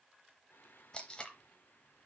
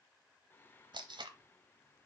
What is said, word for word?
(no speech)